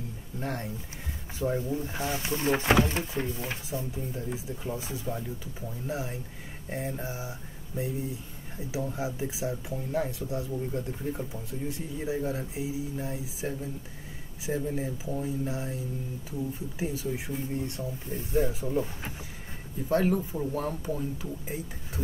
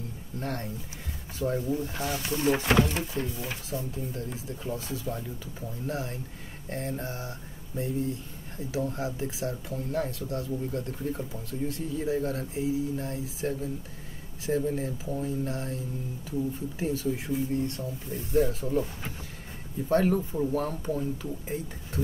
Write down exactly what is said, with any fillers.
nine. So I would have to look on the table something that is the closest value to zero point nine, and uh, maybe I don't have the exact zero point nine, so that's what we got the critical point. So you see here I got an eighty-nine seven seven and zero point nine two one five, so it should be someplace there. So look, if I look for one point two eight two